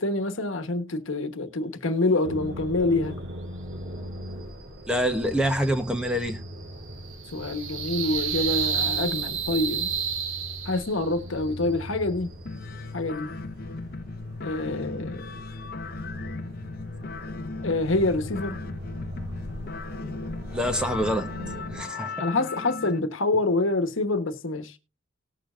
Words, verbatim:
تاني مثلا عشان تت- تبقى تبقوا تكملوا او تبقى مكمله ليها؟ لا لا لا حاجة مكملة ليها. سؤال جميل واجابه اجمل. طيب حاسس اني قربت قوي. طيب الحاجه دي الحاجه دي آه آه هي الريسيفر؟ لا يا صاحبي غلط. انا حاسس حاسك بتحور وهي الريسيفر بس ماشي.